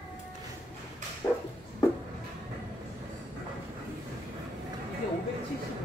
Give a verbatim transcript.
이게 오백칠십.